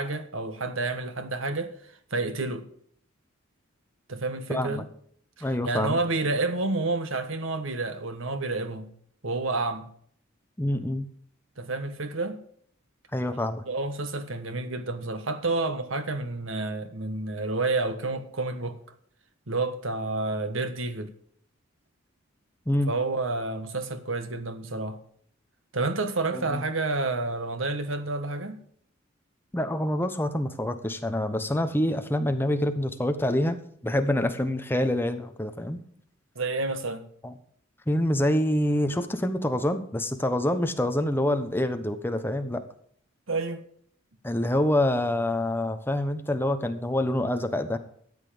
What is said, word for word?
حاجة او حد هيعمل لحد حاجة فيقتله. انت فاهم فاهمك. الفكرة؟ ايوه يعني هو فاهم. بيراقبهم وهو مش عارفين ان هو بيراقب وان هو بيراقبهم وهو اعمى. م-م. انت فاهم الفكرة؟ ايوه فاهمك. هو مسلسل كان جميل جدا بصراحة، حتى هو محاكاة من من رواية او كوم- كوميك بوك اللي هو بتاع دير ديفل. م. فهو مسلسل كويس جدا بصراحة. طب انت اتفرجت على حاجة رمضان اللي فات ده ولا حاجة؟ لا رمضان صراحة ما اتفرجتش انا، بس انا في افلام اجنبي كده كنت اتفرجت عليها، بحب انا الافلام الخيال العلمي وكده فاهم. زي ايه مثلا؟ فيلم زي، شفت فيلم طرزان، بس طرزان مش طرزان اللي هو القرد وكده فاهم، لا ايوه. اللي هو، فاهم انت اللي هو كان هو لونه ازرق ده.